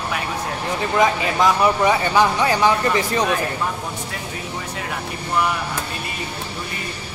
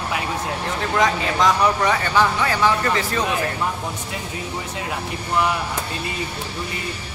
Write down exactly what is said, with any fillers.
পাই গৈছে সিহঁতে পুৰা এমাহৰ পৰা এমাহ নহয় এমাহতকৈ বেছি হ'ব চাগে এমাহ কনষ্টেণ্ট ড্ৰিল কৰিছে ৰাতিপুৱা আবেলি গধূলি